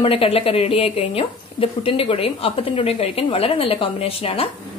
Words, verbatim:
നമ്മുടെ കടലക്കറി റെഡി ആയി കഴിഞ്ഞു. ഇത് പുട്ടിന്റെ കൂടെയും അപ്പത്തിന്റെ കൂടെയും കഴിക്കാൻ വളരെ നല്ല കോമ്പിനേഷനാണ്.